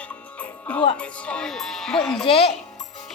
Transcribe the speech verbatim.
Buat buat je.